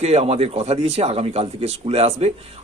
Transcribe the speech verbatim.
আমাদের কথা দিয়েছে আগামীকাল থেকে স্কুলে আসবে।